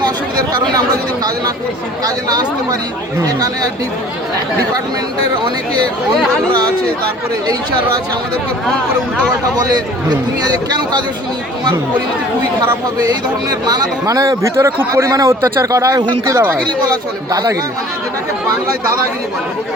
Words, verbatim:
অসুবিধার কারণে আমরা যদি কাজ না কাজে না আসতে পারি, এখানে ডিপার্টমেন্টের অনেকে অন্যরা আছে, তারপরে এইচআররা আছে, আমাদেরকে ফোন করে উল্টোপাল্টা বলে যে তুমি আজ কেন কাজ আসনি, তোমার পরিণতি খুবই খারাপ হবে, এই ধরনের নানা মানে ভিতরে খুব পরিমাণে অত্যাচার করা হয়, হুমকি দেওয়া হয়, দাদাগিরি, যেটাকে বাংলায় দাদাগিরি বলে।